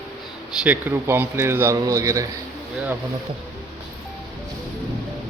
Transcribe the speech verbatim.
शेकरू, pamphlet, दारू वगैरे आपण आता